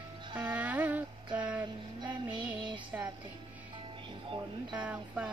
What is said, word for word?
หากันและมีสติเป็นคนทางฟ้า